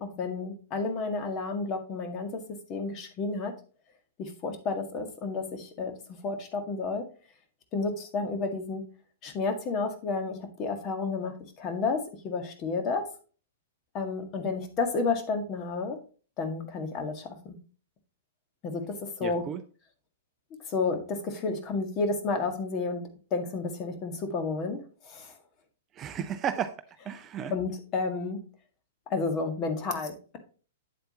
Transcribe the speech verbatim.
auch wenn alle meine Alarmglocken, mein ganzes System geschrien hat, wie furchtbar das ist und dass ich äh, das sofort stoppen soll. Ich bin sozusagen über diesen Schmerz hinausgegangen. Ich habe die Erfahrung gemacht, ich kann das, ich überstehe das. Ähm, und wenn ich das überstanden habe, dann kann ich alles schaffen. Also das ist Ja, so, cool. so das Gefühl, ich komme jedes Mal aus dem See und denke so ein bisschen, ich bin Superwoman. Und ähm, also so mental.